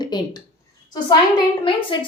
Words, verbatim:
int. So signed int means it's